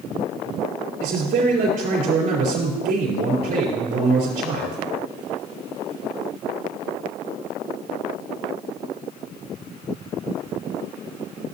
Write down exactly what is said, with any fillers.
This is very like trying to remember some game one played when one was a child.